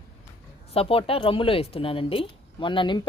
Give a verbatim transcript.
సపోటా రమ్ములో వేస్తున్నానండి. మొన్న నింప